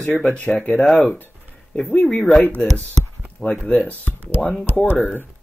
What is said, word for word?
here, but check it out. If we rewrite this like this, one quarter